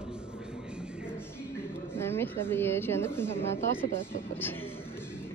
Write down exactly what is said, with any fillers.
Na minha família, eu ando com uma tosse da